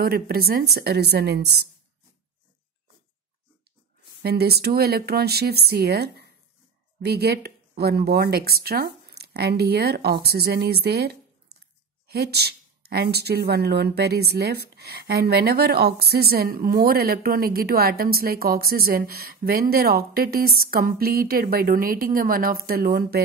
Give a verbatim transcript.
represents resonance. When there's two electron shifts here, we get one bond extra, and here oxygen is there, H, and still one lone pair is left. And whenever oxygen, more electronegative atoms like oxygen, when their octet is completed by donating one of the lone pair,